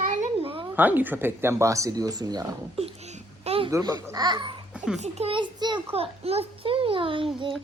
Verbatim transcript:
Hangi köpekten bahsediyorsun yahu? Dur bakalım. Sıkmıştı, korkmuştum yani.